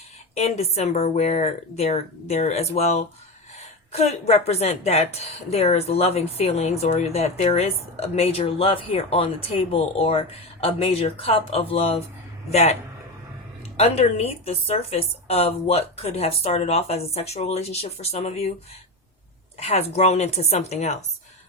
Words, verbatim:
in December, where there there as well could represent that there is loving feelings, or that there is a major love here on the table, or a major cup of love that underneath the surface of what could have started off as a sexual relationship for some of you has grown into something else.